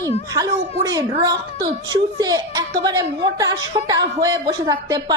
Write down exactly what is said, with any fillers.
ভালো করে রক্ত চুষে একেবারে মোটা সোটা হয়ে বসে থাকতে পারে।